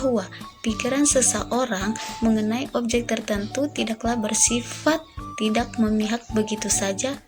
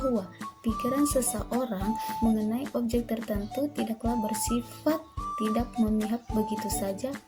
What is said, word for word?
bahwa pikiran seseorang mengenai objek tertentu tidaklah bersifat tidak memihak begitu saja